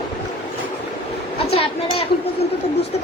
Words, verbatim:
আচ্ছা, আপনারা এখন পর্যন্ত তো বুঝতে